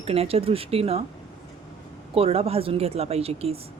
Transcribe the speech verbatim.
टिकण्याच्या दृष्टीनं कोरडा भाजून घेतला पाहिजे कीस.